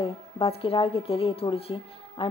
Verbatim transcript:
भाजकी डाळ घेतलेली आहे थोडीशी आणि